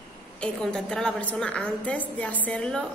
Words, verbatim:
eh, contactar a la persona antes de hacerlo